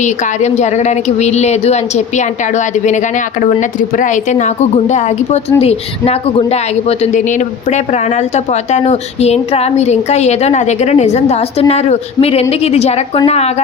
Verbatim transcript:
ఈ కార్యం జరగడానికి వీల్లేదు అని చెప్పి అంటాడు. అది వినగానే అక్కడ ఉన్న త్రిపుర అయితే నాకు గుండె ఆగిపోతుంది నాకు గుండె ఆగిపోతుంది నేను ఇప్పుడే ప్రాణాలతో పోతాను. ఏంట్రా మీరు ఇంకా ఏదో నా దగ్గర నిజం దాస్తున్నారు, మీరు ఎందుకు ఇది జరగకుండా ఆగా